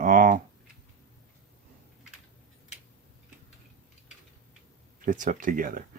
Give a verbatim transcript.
are fits up together.